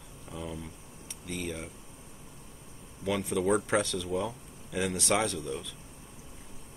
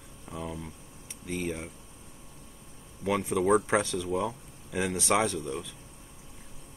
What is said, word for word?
um, the uh, one for the WordPress as well, and then the size of those.